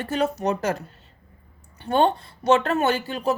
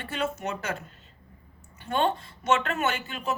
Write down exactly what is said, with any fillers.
molecule of water, वो water molecule को